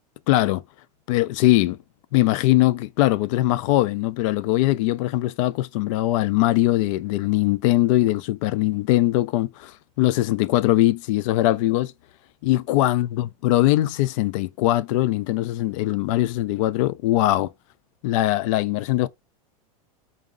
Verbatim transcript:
Claro, pero sí, me imagino que, claro, porque tú eres más joven, ¿no? Pero a lo que voy es de que yo, por ejemplo, estaba acostumbrado al Mario de, del Nintendo y del Super Nintendo con los sesenta y cuatro bits y esos gráficos. Y cuando probé el sesenta y cuatro, el Nintendo sesenta, el Mario sesenta y cuatro, wow, la, la inmersión de...